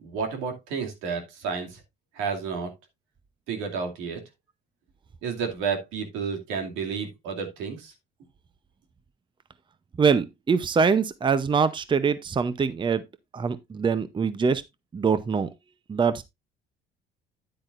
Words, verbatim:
What about things that science has not figured out yet? Is that where people can believe other things? Well, if science has not studied something yet, um, then we just don't know. That's